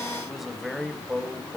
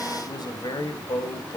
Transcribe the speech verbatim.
It was a very bold